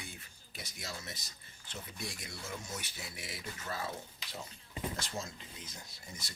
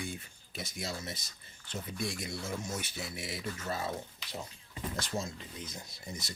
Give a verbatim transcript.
against the elements. So if it did get a little moisture in there, it'll dry out. So that's one of the reasons. And it's a